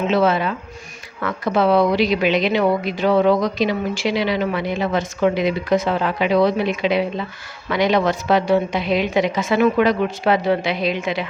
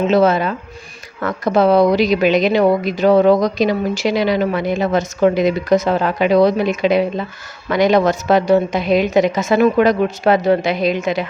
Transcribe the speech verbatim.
ಮಂಗಳವಾರ ಅಕ್ಕ ಬಾವ ಊರಿಗೆ ಬೆಳಗ್ಗೆನೇ ಹೋಗಿದ್ರು. ಅವ್ರು ಹೋಗೋಕ್ಕಿಂತ ಮುಂಚೆನೇ ನಾನು ಮನೆಯೆಲ್ಲ ಒರೆಸ್ಕೊಂಡಿದ್ದೆ. ಬಿಕಾಸ್ ಅವ್ರು ಆ ಕಡೆ ಹೋದ್ಮೇಲೆ ಈ ಕಡೆ ಎಲ್ಲ ಮನೆಯೆಲ್ಲ ಒರೆಸ್ಬಾರ್ದು ಅಂತ ಹೇಳ್ತಾರೆ, ಕಸನೂ ಕೂಡ ಗುಡಿಸ್ಬಾರ್ದು ಅಂತ ಹೇಳ್ತಾರೆ.